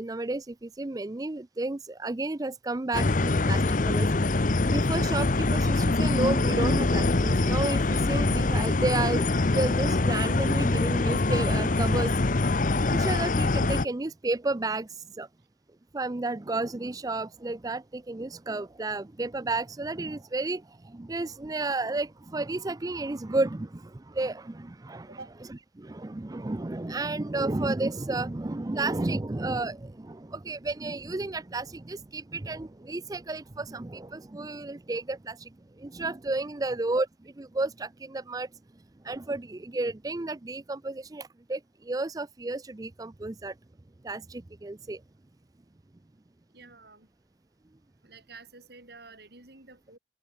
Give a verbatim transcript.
Nowadays, if you see many things, again it has come back to the plastic covers. Before shopkeepers used to say no, we don't have plastic covers. Now if you say we have, they are they're just randomly giving newspaper uh, covers. Instead of we can, they can use paper bags from that grocery shops like that. They can use co- the paper bags so that it is very it is uh, like for recycling it is good. They, and uh, for this uh, plastic uh, okay, when you're using that plastic, just keep it and recycle it. For some people who will take that plastic instead of throwing in the roads, it will go stuck in the muds, and for de- getting that decomposition it will take years of years to decompose that plastic, we can say. Yeah, like as I said, uh, reducing the food